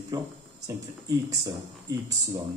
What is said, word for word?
sempre x, y